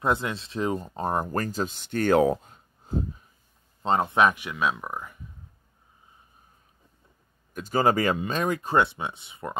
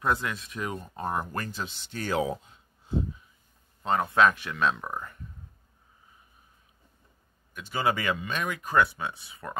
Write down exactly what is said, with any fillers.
presidents to our Wings of Steel final faction member. It's going to be a Merry Christmas for